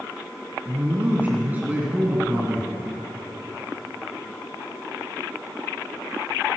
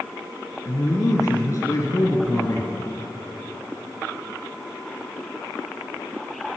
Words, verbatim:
An illusion has laid hold upon me.